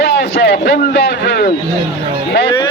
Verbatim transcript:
সুন্দর